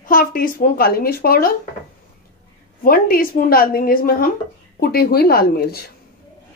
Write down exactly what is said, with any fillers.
Half tea spoon काली मिर्च powder, one teaspoon डाल देंगे इसमें हम कुटी हुई लाल मिर्च।